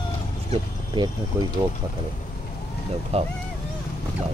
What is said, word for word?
उसके पेट में कोई रोग पकड़े, लो खाओ।